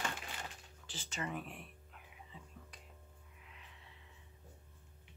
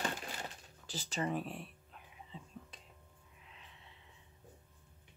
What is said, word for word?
Just turning eight, I think.